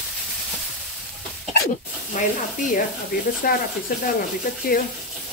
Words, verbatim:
Main api ya, api besar, api sedang, api kecil.